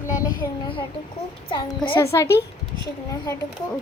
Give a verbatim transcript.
आपल्याला शिकण्यासाठी खूप चांगलं. कशासाठी? शिकण्यासाठी खूप